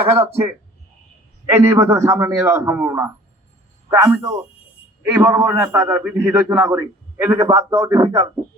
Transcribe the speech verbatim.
দেখা যাচ্ছে এই নির্বাচনের সামনে নিয়ে যাওয়া সম্ভব না। আমি তো এই বড় বড় নেতা যারা বিদেশি দ্বৈত নাগরিক এদেরকে বাদ দেওয়া ডিফিকাল্ট।